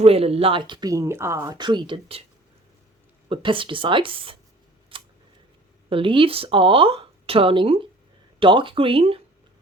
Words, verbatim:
really like being uh, treated with pesticides. The leaves are turning dark green